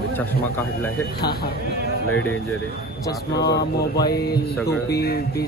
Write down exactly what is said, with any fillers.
चष्मा काढला आहे. लय डेंजर आहे. चष्मा, मोबाईल, टोपी